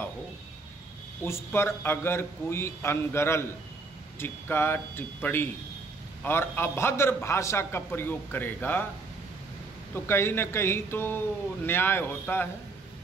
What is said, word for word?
हो, उस पर अगर कोई अनगरल टिक्का टिप्पणी और अभद्र भाषा का प्रयोग करेगा तो कहीं न कहीं तो न्याय होता है।